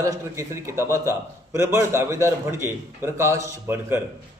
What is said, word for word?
महाराष्ट्र केसरी किताबाचा प्रबळ दावेदार म्हणजे प्रकाश बनकर।